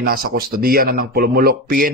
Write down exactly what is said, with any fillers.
Nasa kustodiya na ng Pulumulok P N